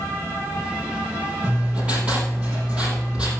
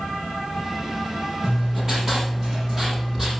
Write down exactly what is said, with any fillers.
(no speech)